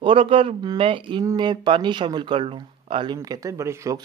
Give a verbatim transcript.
और अगर मैं इनमें पानी शामिल कर लूँ, आलिम कहते हैं बड़े शौक